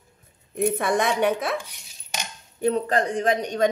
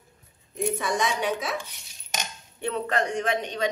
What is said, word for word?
ఇది చల్లారినాక ఈ ముక్కలు ఇవన్నీ ఇవన్నీ